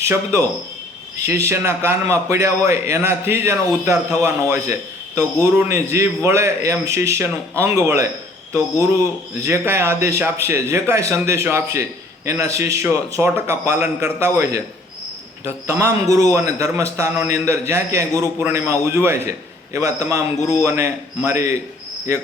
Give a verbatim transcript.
શબ્દો શિષ્યના કાનમાં પડ્યા હોય એનાથી જ એનો ઉદ્ધાર થવાનો હોય છે. તો ગુરુની જીભ વળે એમ શિષ્યનું અંગ વળે. તો ગુરુ જે કાંઈ આદેશ આપશે, જે કાંઈ સંદેશો આપશે એના શિષ્યો સો ટકા પાલન કરતા હોય છે. તો તમામ ગુરુઓ અને ધર્મસ્થાનોની અંદર જ્યાં ક્યાંય ગુરુ પૂર્ણિમા ઉજવાય છે એવા તમામ ગુરુઓને મારી